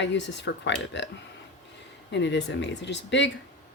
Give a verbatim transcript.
I use this for quite a bit, and it is amazing. Just big